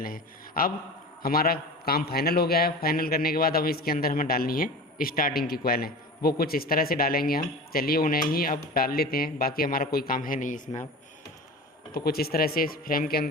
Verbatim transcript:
हैं। अब हमारा काम फाइनल हो गया है। फाइनल करने के बाद अब इसके अंदर हमें डालनी है स्टार्टिंग की कॉइल है, वो कुछ इस तरह से डालेंगे हम। चलिए उन्हें ही अब डाल लेते हैं, बाकी हमारा कोई काम है नहीं इसमें। अब तो कुछ इस तरह से फ्रेम के अंदर